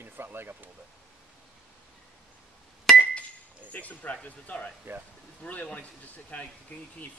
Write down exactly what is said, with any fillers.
your front leg up a little bit. Take some practice, but it's all right. Yeah. Really, I want to just kind of can you, can you